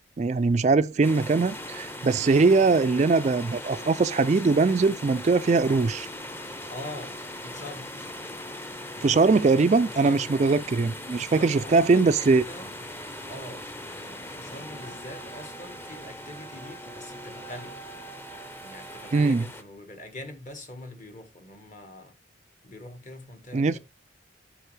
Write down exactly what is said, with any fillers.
يعني مش عارف فين مكانها. بس هي اللي انا ب- ببقى في قفص حديد وبنزل في منطقه فيها قروش. اه، في شرم. في شرم تقريبا، انا مش متذكر يعني، مش فاكر شفتها فين بس. شرم، اه، في شرم بالذات اصلا في الاكتيفيتي دي بس بتبقى غاليه. يعني بتبقى غاليه امم. جدا، وبيبقى الاجانب بس هم اللي بيروحوا، ان هم بيروحوا كده في منطقه نف... كده.